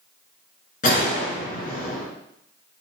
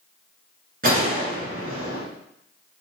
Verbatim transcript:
(no speech)